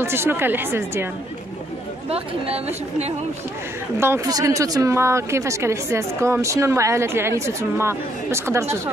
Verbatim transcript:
قلتي شنو كان الاحساس ديالك؟ باقي ما ما شفناهمش. دونك فاش كنتو تما كيفاش كان احساسكم؟ شنو المعاناه اللي عانيتو تما؟ واش قدرتوا